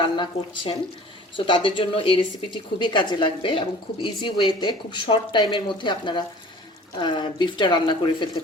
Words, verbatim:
রান্না করছেন, সো তাদের জন্য এই রেসিপিটি খুবই কাজে লাগবে এবং খুব ইজি ওয়েতে খুব শর্ট টাইমের মধ্যে আপনারা বিফটা রান্না করে ফেলতে